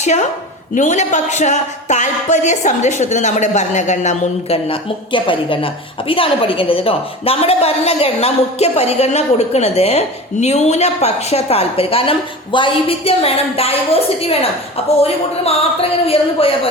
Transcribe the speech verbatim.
ന്യൂനപക്ഷ താല്പര്യ സംരക്ഷണത്തിന് നമ്മുടെ ഭരണഘടന മുൻഗണന മുഖ്യ പരിഗണന. അപ്പൊ ഇതാണ് പഠിക്കേണ്ടത് കേട്ടോ. നമ്മുടെ ഭരണഘടന മുഖ്യ പരിഗണന കൊടുക്കുന്നത് ന്യൂനപക്ഷ താല്പര്യം. കാരണം വൈവിധ്യം വേണം, ഡൈവേഴ്സിറ്റി വേണം. അപ്പൊ ഒരു കൂട്ടർ മാത്രം ഇങ്ങനെ ഉയർന്നു പോയാൽ